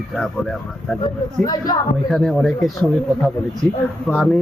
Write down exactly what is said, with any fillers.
বলে আমরা জানতে পারছি। এখানে অনেকের সঙ্গে কথা বলেছি। তো আমি